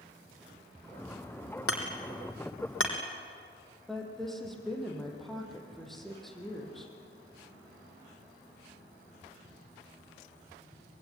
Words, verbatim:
But this has been in my pocket for six years.